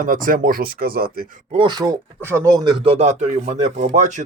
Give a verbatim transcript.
на це можу сказати. Прошу шановних донаторів мене пробачити.